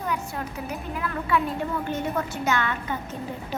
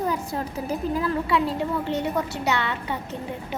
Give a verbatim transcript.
വരച്ചു കൊടുത്തിട്ടുണ്ട്. പിന്നെ നമ്മൾ കണ്ണിൻ്റെ മുകളിൽ കുറച്ച് ഡാർക്ക് ആക്കിയിട്ടുണ്ട് കേട്ടോ.